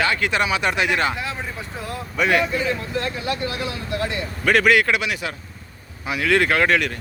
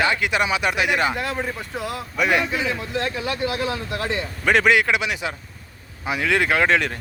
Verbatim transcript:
ಯಾಕೆ ಈ ತರ ಮಾತಾಡ್ತಾ ಇದ್ದೀರಾ? ಬಿಡಿ ಬಿಡಿ ಈ ಕಡೆ ಬನ್ನಿ ಸರ್. ಹಾಂ ಇಳೀರಿ, ಕೆಳಗಡೆ ಇಳೀರಿ.